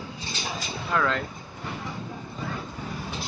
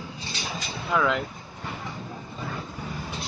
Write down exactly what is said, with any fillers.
All right.